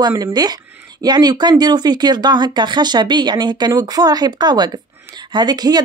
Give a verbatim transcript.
من المليح يعني، وكنديروا فيه كيردان هكا خشبي يعني هكا نوقفوه راح يبقى واقف. هذيك هي